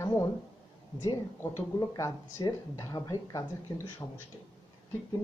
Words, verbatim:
এমন যে কতগুলো কাজের ধারাবাহিক কাজের কিন্তু সমষ্টি। ঠিক